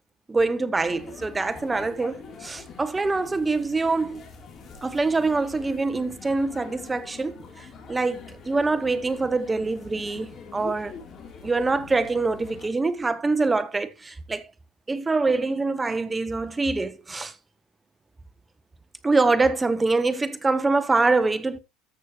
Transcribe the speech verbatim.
going to buy it. So that's another thing. Offline also gives you offline shopping also give you an instant satisfaction, like you are not waiting for the delivery, or you are not tracking notification. It happens a lot, right? Like if we're waiting in five days or three days, we ordered something, and if it's come from a far away, to